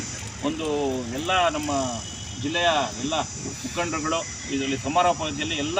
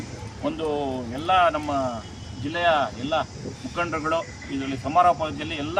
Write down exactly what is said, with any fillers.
ಒಂದು ಎಲ್ಲ ನಮ್ಮ ಜಿಲ್ಲೆಯ ಎಲ್ಲ ಮುಖಂಡರುಗಳು ಇದರಲ್ಲಿ ಸಮಾರೋಪಾದಿಯಲ್ಲಿ ಎಲ್ಲ